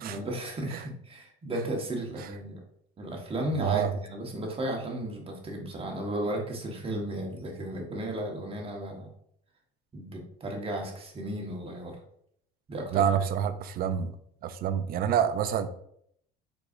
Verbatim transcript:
ده, ده تأثير الأغاني. الأفلام عادي، اه. أنا بس بتفرج على أفلام مش بفتكر بصراحة، أنا ببقى بركز في الفيلم يعني، لكن الأغنية لا، الأغنية أنا بترجع سنين والله ورا. دي أكتر لا انا حاجة. بصراحه الافلام افلام يعني انا مثلا